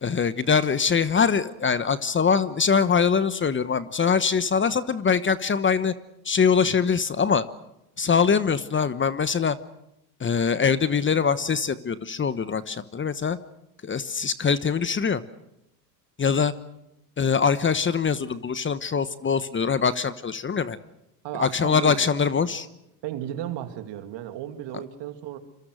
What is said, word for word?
Eee, gider şey her yani ak- sabah işte ben faydalarını söylüyorum abi. Sonra her şeyi sağlarsan tabii belki akşam da aynı şeye ulaşabilirsin ama sağlayamıyorsun abi. Ben mesela eee, evde birileri var ses yapıyordur, şu oluyordur akşamları mesela e, s- kalitemi düşürüyor. Ya da e, arkadaşlarım yazıyordur buluşalım şu olsun bu olsun diyordur. Hep akşam çalışıyorum ya ben. Abi akşam Akşamlarda değil. akşamları boş. Ben geceden bahsediyorum. Yani on birden on ikiden sonra